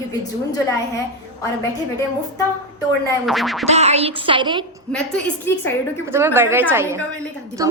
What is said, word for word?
क्योंकि जून जुलाई है और बैठे बैठे मुफ्ता तोड़ना है मुझे। Are you excited? मैं तो इसलिए एक्साइटेड हूँ कि मुझे बर्गर चाहिए।